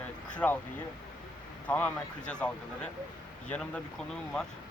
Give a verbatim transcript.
Evet, kır algıyı, tamamen kıracağız algıları. Yanımda bir konuğum var.